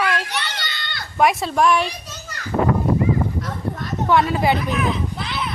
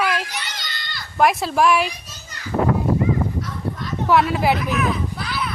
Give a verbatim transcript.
பாய் பாய் சொல் பாய் போ அண்ணனை போய் அடி போய் போ